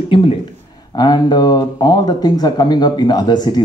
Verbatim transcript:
emulate. And uh, all the things are coming up in other cities.